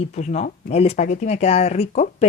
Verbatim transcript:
Y pues no, el espagueti me queda rico, pero